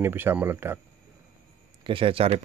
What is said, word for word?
Ini bisa meledak. Oke, saya cari